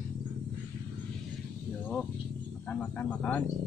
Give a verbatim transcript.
Yuk, makan makan makan.